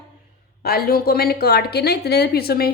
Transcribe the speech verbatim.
आलू को मैंने काट के ना इतने पीसों में